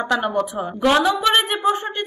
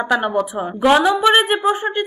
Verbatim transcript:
সাতান্ন বছর। গ নম্বরে যে প্রশ্নটি